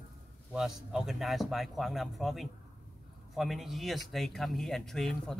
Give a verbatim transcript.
was organized by Quang Nam province. For many years, they come here and train for